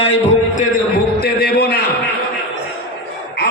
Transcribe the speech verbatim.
ভুগতে ভুগতে দেব না।